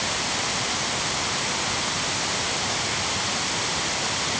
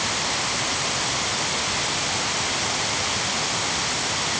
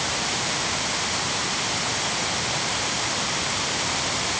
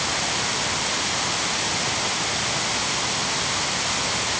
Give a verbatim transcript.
(no speech)